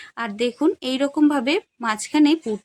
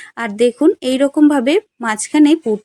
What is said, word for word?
আর দেখুন এইরকমভাবে মাঝখানে পুর